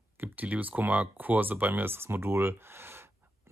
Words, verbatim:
gibt die Liebeskummer-Kurse. Bei mir ist das Modul